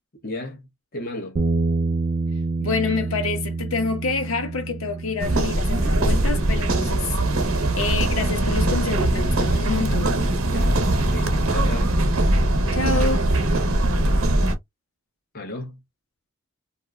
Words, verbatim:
Ya, te mando. Bueno, me parece, te tengo que dejar porque tengo que ir a dormir a hacer unas vueltas, pero entonces, eh, gracias por los consejos, me gustaron un montón. Chao. Chao. ¿Aló?